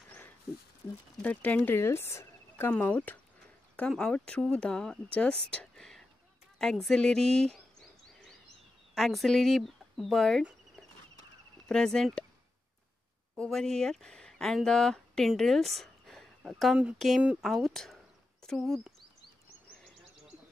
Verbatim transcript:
the tendrils come out come out through the just axillary axillary bud present over here, and the tendrils come came out through